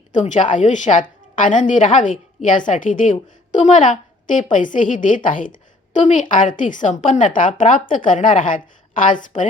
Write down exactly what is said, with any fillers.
तुमच्या आयुष्यात आनंदी राहावे यासाठी देव तुम्हाला ते पैसेही देत आहेत. तुम्ही आर्थिक संपन्नता प्राप्त करणार आहात. आजपर्यंत